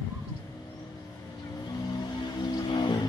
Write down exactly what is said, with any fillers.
(no speech)